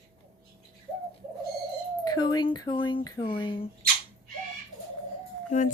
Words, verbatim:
Cooing, cooing, cooing.